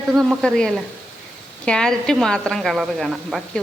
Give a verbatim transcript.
അത് നമുക്കറിയാലോ. ക്യാരറ്റ് മാത്രം കളറ് കാണാം, ബാക്കി